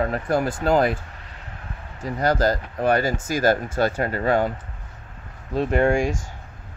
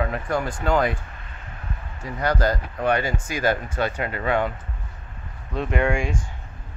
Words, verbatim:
Nokomis Noid didn't have that. Oh, I didn't see that until I turned it around. Blueberries.